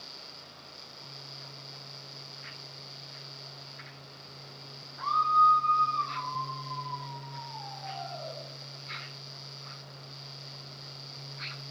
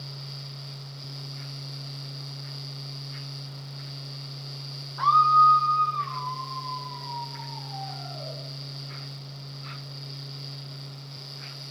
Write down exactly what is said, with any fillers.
(no speech)